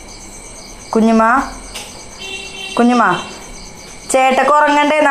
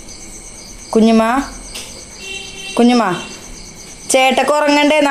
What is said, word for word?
കുഞ്ഞുമാ കുഞ്ഞുമാ ചേട്ടക്ക് ഉറങ്ങണ്ടേ?